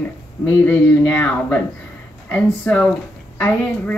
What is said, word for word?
me they do now, but and so I didn't really